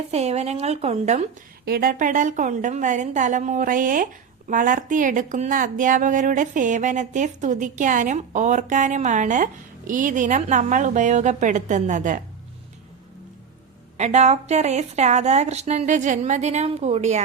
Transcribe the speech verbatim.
സേവനങ്ങൾ കൊണ്ടും ഇടപെടൽ കൊണ്ടും വരും തലമുറയെ വളർത്തിയെടുക്കുന്ന അധ്യാപകരുടെ സേവനത്തെ സ്തുതിക്കാനും ഓർക്കാനുമാണ് ഈ ദിനം നമ്മൾ ഉപയോഗപ്പെടുത്തുന്നത്. ഡോക്ടർ എസ് രാധാകൃഷ്ണന്റെ ജന്മദിനം കൂടിയാണ്.